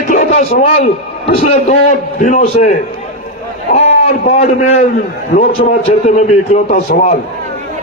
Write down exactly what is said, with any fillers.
का सवाल पिछले दो दिनों से और बाड़मेर लोकसभा क्षेत्र में भी इकलौता सवाल